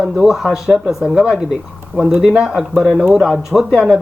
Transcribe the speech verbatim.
ಒಂದು ಹಾಸ್ಯ ಪ್ರಸಂಗವಾಗಿದೆ. ಒಂದು ದಿನ ಅಕ್ಬರನು ರಾಜ್ಯೋದ್ಯಾನದ